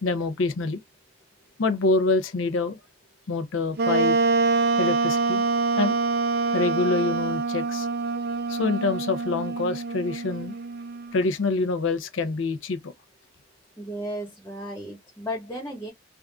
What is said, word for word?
them occasionally. But borewells need a motor, pipe, electricity, and regular, you know, checks. So in terms of long cost, tradition, traditional, you know, wells can be cheaper. Yes, right. But then again,